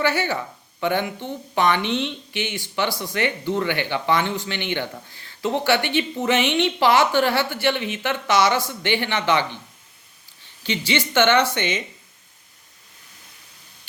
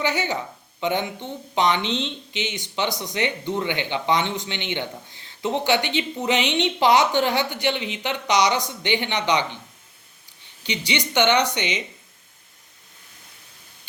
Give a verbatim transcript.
रहेगा, परंतु पानी के स्पर्श से दूर रहेगा, पानी उसमें नहीं रहता। तो वो कहते कि पुरैनी पात रहत जल भीतर तारस देह ना दागी, कि जिस तरह से